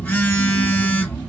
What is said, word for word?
(no speech)